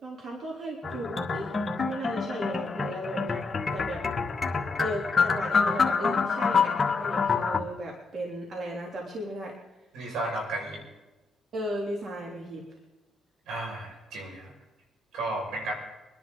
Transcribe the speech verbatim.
บางครั้งก็ให้จูบอีกไม่น่าจะใช่เลยนะอะไรแบบนี้แต่แบบเออจังหวะนี้มันแบบเออใช่ไงคือแบบเป็นอะไรนะจำชื่อไม่ได้ลิซ่าดับกันฮิปเออลิซ่าดับกันฮิปอ่าจริงครับก็เป็นการ